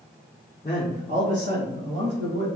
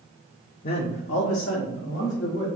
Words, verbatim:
Then, all of a sudden, along to the wood,